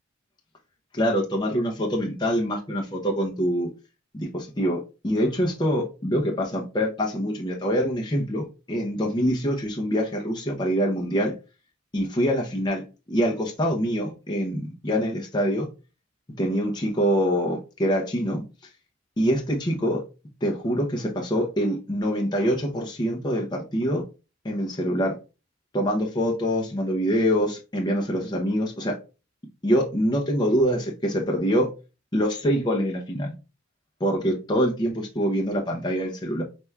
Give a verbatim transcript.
Claro, tomarle una foto mental más que una foto con tu dispositivo. Y de hecho esto veo que pasa, pe- pasa mucho. Mira, te voy a dar un ejemplo. En dos mil dieciocho hice un viaje a Rusia para ir al Mundial y fui a la final. Y al costado mío, en, ya en el estadio, tenía un chico que era chino. Y este chico, te juro que se pasó el noventa y ocho por ciento del partido en el celular, tomando fotos, tomando videos, enviándoselos a sus amigos. O sea, yo no tengo duda de se- que se perdió los seis goles de la final, porque todo el tiempo estuvo viendo la pantalla del celular.